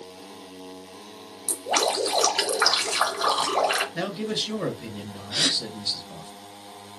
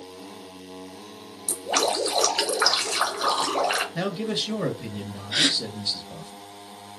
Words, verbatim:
Now give us your opinion, Margaret, said Missus Buff.